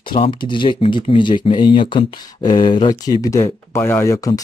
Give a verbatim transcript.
Trump gidecek mi, gitmeyecek mi? En yakın e, rakibi de bayağı yakın